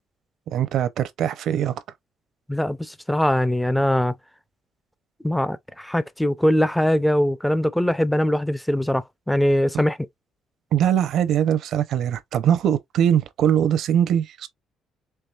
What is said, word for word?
يعني انت ترتاح في ايه اكتر؟ لا بص بصراحة يعني أنا مع حاجتي وكل حاجة والكلام ده كله أحب أنام لوحدي في السرير بصراحة، يعني سامحني. لا لا عادي عادي، انا بسألك على ايه. طب ناخد اوضتين، كل اوضة سنجل